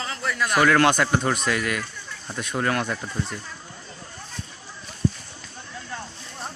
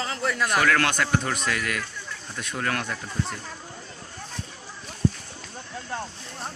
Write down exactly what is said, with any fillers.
শোলের মাছ একটা ধরছে, এই যে হাতে শোলের মাছ একটা ধরছে।